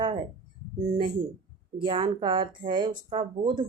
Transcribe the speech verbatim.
है? नहीं, ज्ञान का अर्थ है उसका बोध